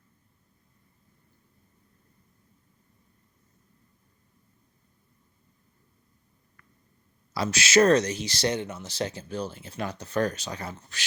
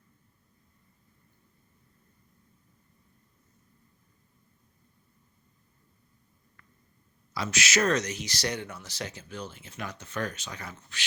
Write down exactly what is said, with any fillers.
I'm sure that he said it on the second building, if not the first. Like, I'm